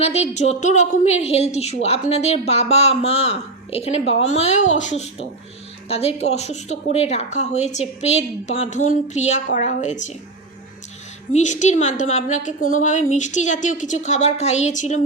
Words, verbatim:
আপনাদের যত রকমের হেলথ ইস্যু, আপনাদের বাবা মা, এখানে বাবা মাও অসুস্থ, তাদেরকে অসুস্থ করে রাখা হয়েছে, পেট বাঁধন ক্রিয়া করা হয়েছে মিষ্টির মাধ্যমে। আপনাকে কোনোভাবে মিষ্টি জাতীয় কিছু খাবার খাইয়েছিল,